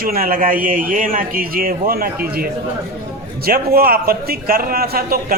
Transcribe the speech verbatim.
ना लगाइए, ये ना कीजिए, वो ना कीजिए। जब वो आपत्ति कर रहा था तो